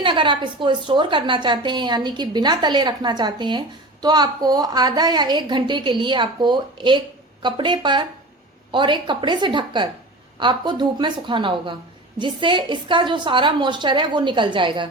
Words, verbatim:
अगर आप इसको स्टोर करना चाहते हैं यानी कि बिना तले रखना चाहते हैं तो आपको आधा या एक घंटे के लिए आपको एक कपड़े पर और एक कपड़े से ढककर आपको धूप में सुखाना होगा, जिससे इसका जो सारा मॉइस्चर है वो निकल जाएगा।